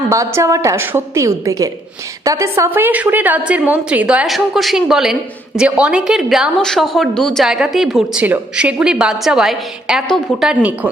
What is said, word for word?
বাদ যাওয়াটা সত্যিই উদ্বেগের। তাতে সাফাইয়ের সুরে রাজ্যের মন্ত্রী দয়াশঙ্কর সিং বলেন যে অনেকের গ্রাম ও শহর দু জায়গাতেই ভোট ছিল, সেগুলি বাদ যাওয়ায় এত ভোটার নিখোঁজ।